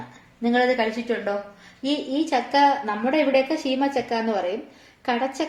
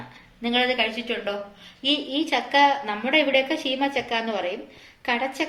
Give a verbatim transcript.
നിങ്ങളിത് കഴിച്ചിട്ടുണ്ടോ? ഈ ഈ ചക്ക നമ്മുടെ ഇവിടെയൊക്കെ ശീമച്ചക്ക എന്ന് പറയും. കടച്ചക്ക